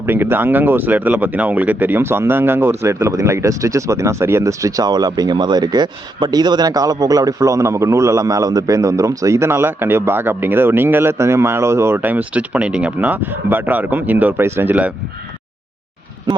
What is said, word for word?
அப்படிங்கிறது அங்கங்கே ஒரு சில இடத்துல பார்த்தீங்கன்னா உங்களுக்கு தெரியும். ஸோ அந்த அங்கங்கே ஒரு சில இடத்துல பார்த்தீங்கன்னா லைட்டாக ஸ்டிச்சஸ் பார்த்தீங்கன்னா சரியாக அந்த ஸ்டிச் ஆகலை அப்படிங்கிற மாதிரி தான் இருக்குது. பட் இதை பார்த்தீங்கன்னா காலப்போக்கில் அப்படி ஃபுல்லாக வந்து நமக்கு நூலெல்லாம் மேலே வந்து பேர்ந்து வந்துடும். ஸோ இதனால் கண்டிப்பாக பேக் அப்படிங்கிறது நீங்களே தனியாக மேலே ஒரு டைம் ஸ்டிச் பண்ணிட்டீங்க அப்படின்னா பெட்டராக இருக்கும் இந்த ஒரு ப்ரைஸ் ரேஞ்சில்.